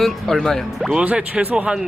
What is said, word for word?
얼마야? 요새 최소한